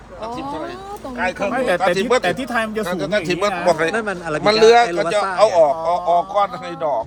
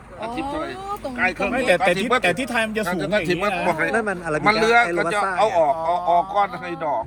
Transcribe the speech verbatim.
อ๋อตรงนี้แต่แต่ที่แต่ที่ไทยมันจะสูงอย่างนี้นะนั่นมันอะไรมันเลือกก็จะเอาออกเอาออกก้อนให้ดอก